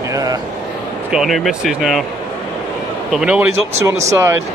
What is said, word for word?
Yeah, he's got a new missus now. But we know what he's up to on the side.